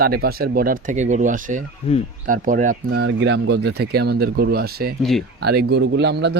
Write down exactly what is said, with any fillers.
চারিপাশের border থেকে গরু আসে, তারপরে আপনার গ্রামগঞ্জ থেকে আমাদের গরু আসে। জি। আর এই গরুগুলো আমরা